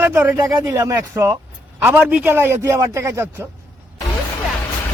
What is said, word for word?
ধরে টাকা দিলাম একশো, আবার বিকেলে তুই আবার টাকা চাচ্ছ।